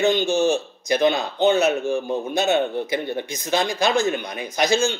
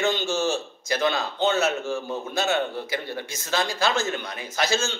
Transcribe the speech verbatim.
이런 그 제도나 오늘날 그 뭐 우리나라 그 결혼 제도 비슷하면 닮아지는 많아요. 사실은